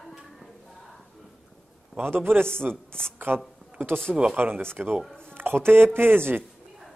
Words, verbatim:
ワードプレス使うとすぐ分かるんですけど、固定ページ